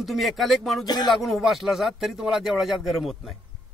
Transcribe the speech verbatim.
तुम्ही एकाला एक माणूस जरी लागून उभा असला तरी तुम्हाला देवळाच्या आत गरम होत नाही.